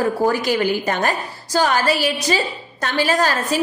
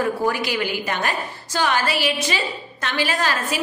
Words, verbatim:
ஒரு கோரிக்கை வெளியிட்டாங்க. சோ அதை ஏற்று தமிழக அரசின்